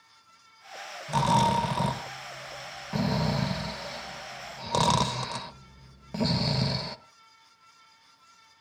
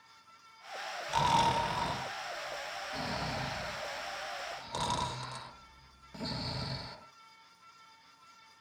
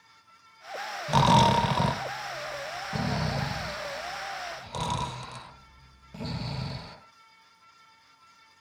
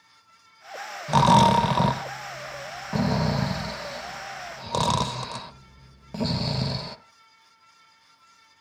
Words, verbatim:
(no speech)